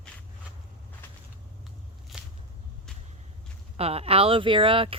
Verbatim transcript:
uh, aloe vera